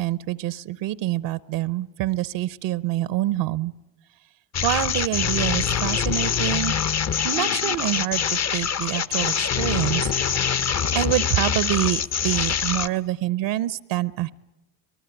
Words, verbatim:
content with just reading about them from the safety of my own home. While the idea is fascinating, I'm not sure my heart would take the actual experience. I would probably be more of a hindrance than a